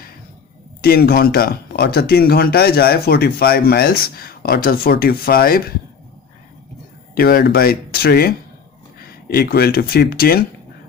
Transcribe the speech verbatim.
তিন ঘন্টা, অর্থাৎ তিন ঘন্টায় যায় ফোরটি ফাইভ মাইলস, অর্থাৎ forty five divide by three equal to fifteen,